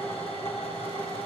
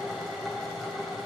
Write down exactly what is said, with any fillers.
(no speech)